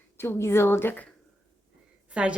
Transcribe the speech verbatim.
Çok güzel olacak. Sadece